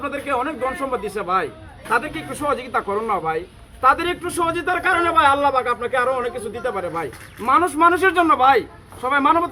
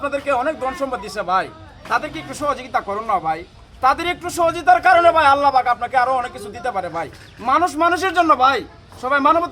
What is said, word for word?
আপনাদেরকে অনেক ধন সম্পদ দিছে ভাই, তাদেরকে একটু সহযোগিতা করুন না ভাই। তাদের একটু সহযোগিতার কারণে ভাই আল্লাহ পাক আপনাকে আরো অনেক কিছু দিতে পারে ভাই। মানুষ মানুষের জন্য ভাই, সবাই মানব